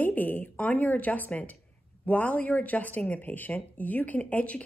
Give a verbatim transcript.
Maybe on your adjustment, while you're adjusting the patient, you can educate